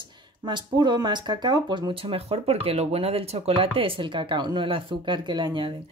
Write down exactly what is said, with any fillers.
más puro, más cacao, pues mucho mejor, porque lo bueno del chocolate es el cacao, no el azúcar que le añaden.